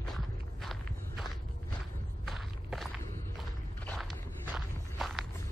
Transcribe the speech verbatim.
(no speech)